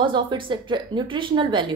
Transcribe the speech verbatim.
because of its nutritional value.